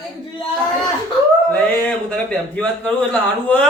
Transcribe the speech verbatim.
લે હું તને પ્રેમથી વાત કરું એટલે હારું હોય